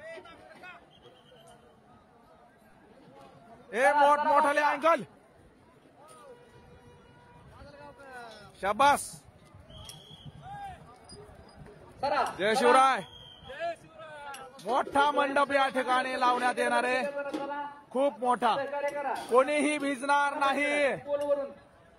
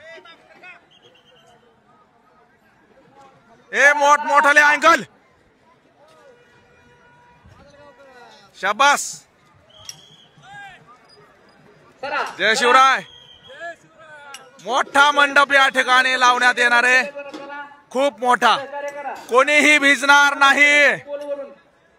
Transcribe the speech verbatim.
ए मोठ मोठाले अँगल शाबास जय शिवराय। मोठा मंडप या ठिकाणी लावण्यात येणार आहे, खूप मोठा, कोणीही भिजणार नाही।